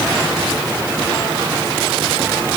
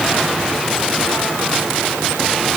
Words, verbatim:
(no speech)